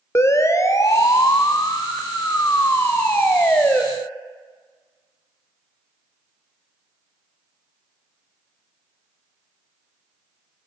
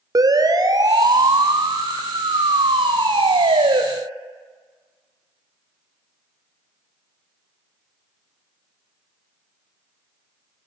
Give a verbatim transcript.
(no speech)